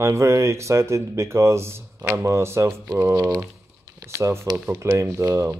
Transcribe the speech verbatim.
I'm very excited because I'm a self uh, self-proclaimed uh,